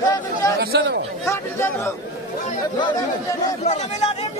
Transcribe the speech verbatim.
Happy